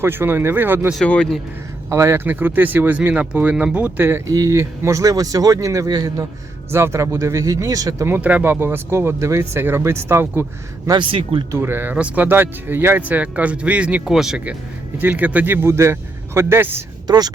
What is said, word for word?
Хоч воно і не вигодно сьогодні, але як не крути, сівозміна повинна бути. І можливо сьогодні не вигідно, завтра буде вигідніше, тому треба обов'язково дивитися і робити ставку на всі культури. Розкладати яйця, як кажуть, в різні кошики. І тільки тоді буде хоч десь трошки